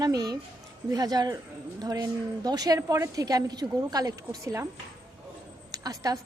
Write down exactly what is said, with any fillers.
আমি দুই হাজার ধরেন দশের পরের থেকে আমি কিছু গরু কালেক্ট করছিলাম, আস্তে আস্তে